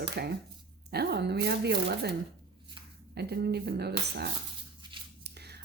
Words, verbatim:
Okay. Oh, and then we have the eleven. I didn't even notice that.